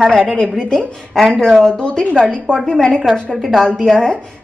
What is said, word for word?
have added everything and दो तीन garlic pot भी मैंने क्रश करके डाल दिया है